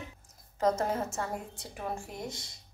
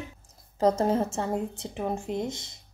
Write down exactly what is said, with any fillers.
প্রথমে হচ্ছে আমি দিচ্ছি টুন ফিশ।